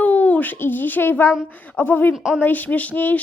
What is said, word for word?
Już i dzisiaj Wam opowiem o najśmieszniejszym